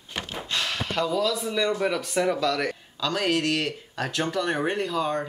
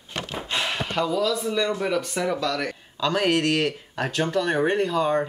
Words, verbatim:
I was a little bit upset about it. I'm an idiot. I jumped on it really hard.